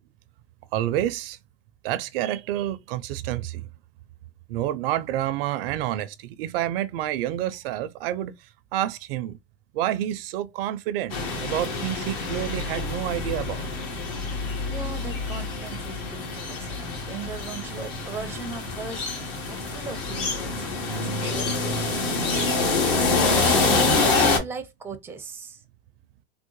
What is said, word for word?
Always, that's character consistency. No, not drama and honesty. If I met my younger self, I would ask him why he's so confident about things he clearly had no idea about. Yeah, that confidence is dangerous. Younger ones were version of us are full of secrets. Life coaches.